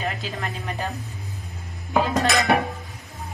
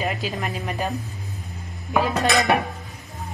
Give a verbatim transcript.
Ate naman ni Madam. Bilhin pala.